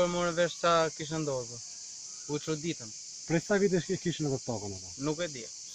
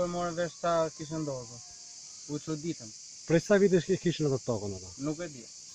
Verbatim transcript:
Morën vesh sa kishte ndodhur. U çuditëm. Prej sa vitesh ke kishin atë tokën atë? Nuk e di.